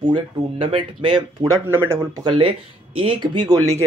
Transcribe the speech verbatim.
पूरे टूर्नामेंट में पूरा टूर्नामेंट हम पकड़ ले एक भी गोल नहीं